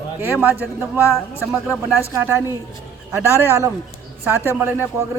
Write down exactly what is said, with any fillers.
કે મા જગદંબા સમગ્ર બનાસકાંઠાની અઢારે આલમ સાથે મળીને કોંગ્રેસ